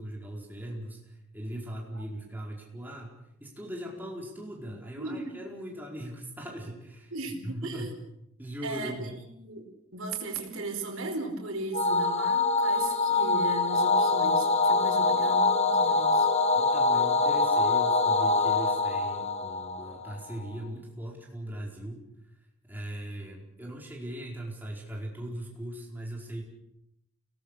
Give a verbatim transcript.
conjugar os verbos, ele vinha falar comigo e ficava tipo: "Ah, estuda Japão, estuda". Aí eu: "Ai, quero muito amigo", sabe. É, Juro. você se interessou mesmo por isso na lá? Quais que eram as opções? Tinha coisa legal? O que era isso? Então, eu me interessei, eu descobri que eles têm uma parceria muito forte com o Brasil. Eh, eu não cheguei a entrar no site para ver todos os cursos, mas eu sei